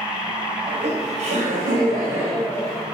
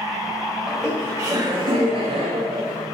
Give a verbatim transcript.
(no speech)